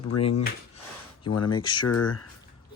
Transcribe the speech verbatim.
ring. You want to make sure